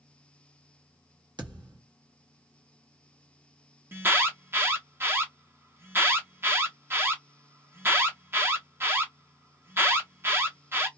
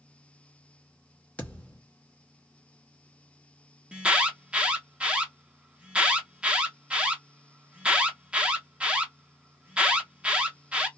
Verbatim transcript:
(no speech)